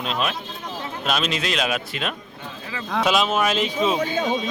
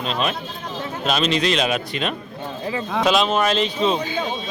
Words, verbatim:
মনে হয়, আমি নিজেই লাগাচ্ছি না। আসসালামু আলাইকুম।